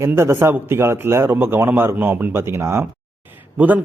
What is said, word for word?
எந்த தசாபுக்தி காலத்தில் ரொம்ப கவனமாக இருக்கணும் அப்படின்னு பார்த்தீங்கன்னா, புதன்